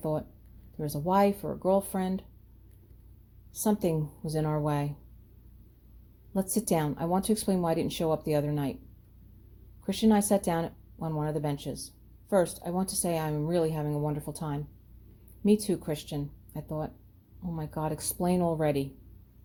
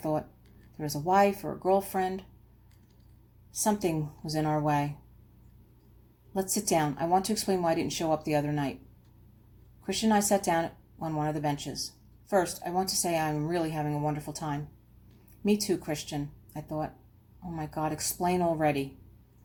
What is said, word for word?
thought there was a wife or a girlfriend. Something was in our way. Let's sit down. I want to explain why I didn't show up the other night. Christian and I sat down on one of the benches. First, I want to say I am really having a wonderful time. Me too, Christian, I thought. Oh my God, explain already.